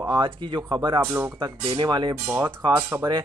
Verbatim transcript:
आज की जो खबर आप लोगों तक देने वाले हैं बहुत ख़ास खबर है।